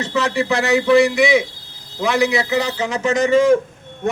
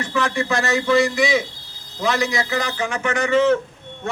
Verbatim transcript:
Party పని అయిపోయింది, వాళ్ళు ఇంకెక్కడా కనపడరు.